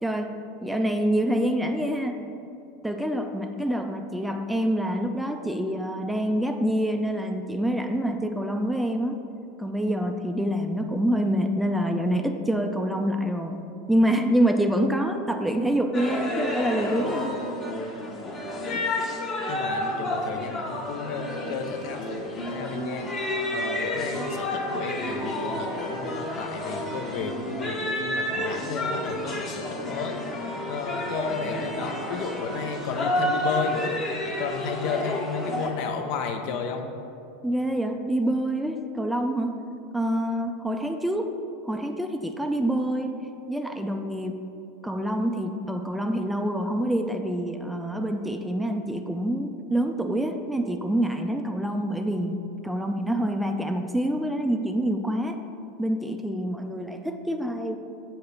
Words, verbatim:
Trời, dạo này nhiều thời gian rảnh ghê ha. Từ cái đợt mà cái đợt mà chị gặp em là lúc đó chị ờ, đang gap year nên là chị mới rảnh mà chơi cầu lông với em á. Còn bây giờ thì đi làm nó cũng hơi mệt nên là dạo này ít chơi cầu lông lại rồi. Nhưng mà nhưng mà chị vẫn có tập luyện thể dục nha, chứ không phải là lười biếng đâu. Nhưng mà nói chung là thời gian nào cũng ờ, chơi thể thao thì cũng hay đi nha. Ờ, bữa nay sở thích của em thì cũng tại vì công việc cũng nói chung là cũng thêm một động lực mới. Ờ, chơi này đó, ví dụ bữa nay còn đi thêm đi bơi nữa. Còn hay chơi thêm mấy cái môn nào ở ngoài chơi không? Ghê vậy, đi bơi với cầu lông hả? Ờ, hồi tháng trước, hồi tháng trước thì chị có đi bơi với lại đồng nghiệp. Cầu lông thì ở cầu lông thì lâu rồi không có đi tại vì ờ, ở bên chị thì mấy anh chị cũng lớn tuổi á, mấy anh chị cũng ngại đánh cầu lông bởi vì cầu lông thì nó hơi va chạm một xíu với đó nó di chuyển nhiều quá. Bên chị thì mọi người lại thích cái vibe